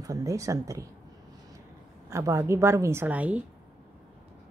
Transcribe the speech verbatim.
फंदे संतरी। अब आ गई बारहवीं सिलाई।